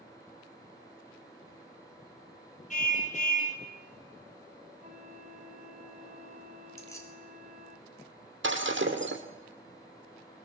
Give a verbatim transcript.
(no speech)